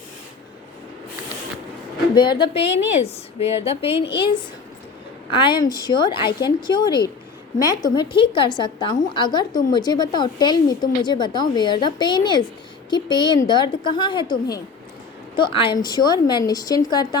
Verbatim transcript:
Where the pain is, where the pain is, I am sure I can cure it. मैं तुम्हें ठीक कर सकता हूँ अगर तुम मुझे बताओ. टेल मी, तुम मुझे बताओ. वेयर द पेन इज़, कि पेन दर्द कहाँ है तुम्हें. तो आई एम श्योर, मैं निश्चिंत करता